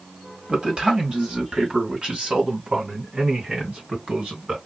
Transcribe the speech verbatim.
But the Times is a paper which is seldom found in any hands but those of the